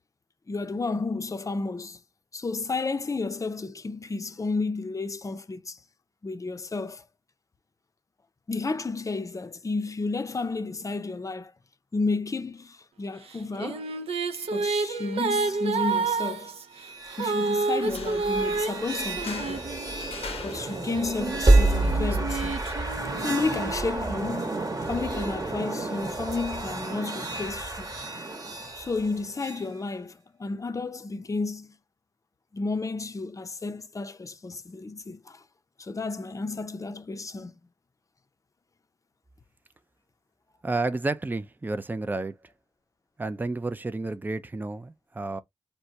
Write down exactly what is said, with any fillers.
you are the one who will suffer most. So silencing yourself to keep peace only delays conflict with yourself. The hard truth here is that if you let family decide your life, you may keep their approval, In this but you risk losing yourself. wilderness, If you decide your always life, you may disappoint some people, glorified. but you gain self-respect and clarity. Family can shape you, family can advise you, family cannot replace you. So you decide your life. An adult begins the moment you accept that responsibility. So that's my answer to that question. Uh, exactly, you are saying right. And thank you for sharing your great, you know, uh,